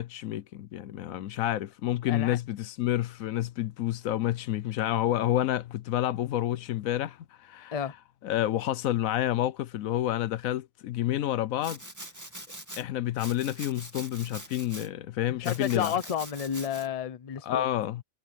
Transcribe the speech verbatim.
ماتش ميكنج يعني، ما- مش عارف، ممكن ناس لا. بتسميرف، ناس بتبوست او ماتش ميكنج، مش عارف. هو هو انا كنت بلعب اوفر واتش امبارح، اه. آه، وحصل معايا موقف اللي هو انا دخلت جيمين ورا بعض، احنا بيتعمل لنا فيهم ستومب، مش عارفين، آه، فاهم، مش مش عارف عارفين نلعب. تطلع اصلا من ال من السبون. اه